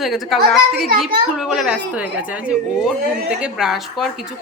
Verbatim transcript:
হয়ে গেছে, কাল রাত থেকে গিফট খুলবে বলে ব্যস্ত হয়ে গেছে। ওর ঘুম থেকে ব্রাশ কর, কিছু